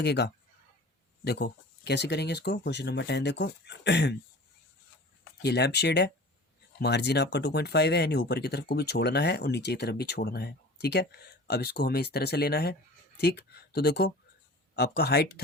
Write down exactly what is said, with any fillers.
लगेगा। देखो कैसे करेंगे इसको, क्वेश्चन नंबर टेन देखो ये लैंप शेड है, मार्जिन आपका टू पॉइंट फाइव है, यानी ऊपर की तरफ को भी छोड़ना है और नीचे की तरफ भी छोड़ना है, ठीक है। अब इसको हमें इस तरह से लेना है, ठीक। तो देखो आपका हाइट